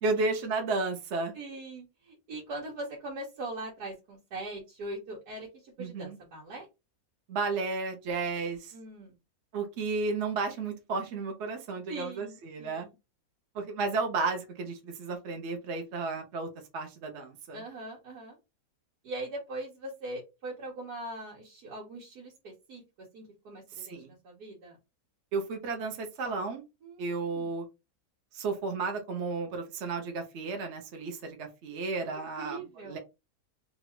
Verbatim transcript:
Eu deixo na dança. Sim. E quando você começou lá atrás com sete, oito, era que tipo de Uhum. dança? Balé? Balé, jazz, Hum. o que não bate muito forte no meu coração, digamos Sim, assim, né. sim. Porque mas é o básico que a gente precisa aprender pra ir pra pra outras partes da dança. Aham, aham. E aí depois você foi pra alguma esti algum estilo específico, assim, que ficou mais presente na Sim. sua vida? Eu fui pra dança de salão, Hum. eu sou formada como profissional de gafieira, né, solista de Que gafieira, le incrível.